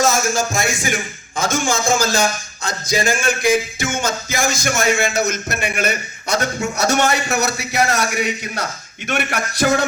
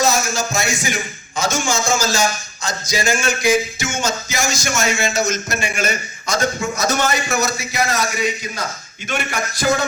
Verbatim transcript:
പ്രൈസിലും, അതുമാത്രമല്ല ജനങ്ങൾക്ക് ഏറ്റവും അത്യാവശ്യമായി വേണ്ട ഉൽപ്പന്നങ്ങള് അത് അതുമായി പ്രവർത്തിക്കാൻ ആഗ്രഹിക്കുന്ന ഇതൊരു കച്ചവടം